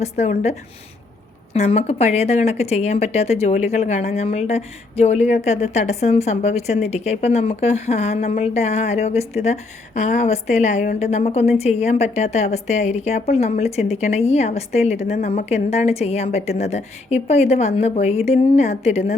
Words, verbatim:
അവസ്ഥ കൊണ്ട് നമുക്ക് പഴയത് കണക്ക് ചെയ്യാൻ പറ്റാത്ത ജോലികൾ കാണാം. നമ്മളുടെ ജോലികൾക്ക് അത് തടസ്സം സംഭവിച്ചെന്നിരിക്കുക. ഇപ്പം നമുക്ക് നമ്മളുടെ ആ ആരോഗ്യസ്ഥിത ആ അവസ്ഥയിലായതുകൊണ്ട് നമുക്കൊന്നും ചെയ്യാൻ പറ്റാത്ത അവസ്ഥയായിരിക്കും. അപ്പോൾ നമ്മൾ ചിന്തിക്കണം, ഈ അവസ്ഥയിലിരുന്ന് നമുക്ക് എന്താണ് ചെയ്യാൻ പറ്റുന്നത്? ഇപ്പോൾ ഇത് വന്നു പോയി, ഇതിനകത്തിരുന്ന്